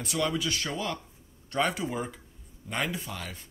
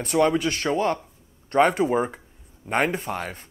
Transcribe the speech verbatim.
And so I would just show up, drive to work, nine to five,